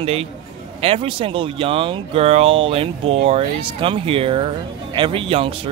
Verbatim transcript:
They, every single young girl and boys come here, every youngster.